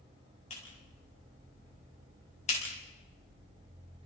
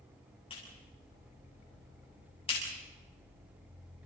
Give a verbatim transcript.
(no speech)